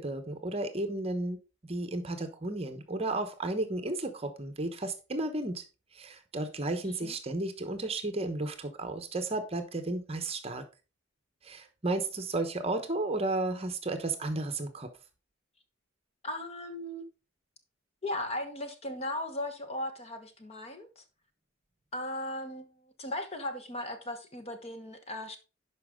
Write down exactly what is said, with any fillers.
Gebirgen oder Ebenen wie in Patagonien oder auf einigen Inselgruppen weht fast immer Wind. Dort gleichen sich Mhm. ständig die Unterschiede im Luftdruck aus, deshalb bleibt der Wind meist stark. Meinst du solche Orte oder hast du etwas anderes im Kopf? Ähm, ja, eigentlich genau solche Orte habe ich gemeint. Ähm, zum Beispiel habe ich mal etwas über den